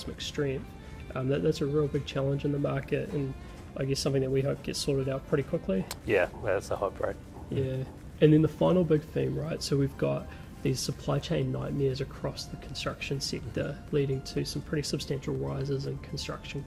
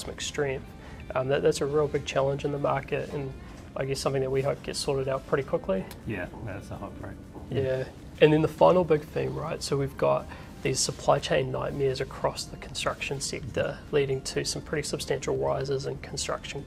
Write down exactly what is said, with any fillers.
extreme. Um, that, that's a real big challenge in the market, and I guess something that we hope gets sorted out pretty quickly. Yeah, that's the hope, right? Yeah. And then the final big theme, right? So we've got these supply chain nightmares across the construction sector, leading to some pretty substantial rises in construction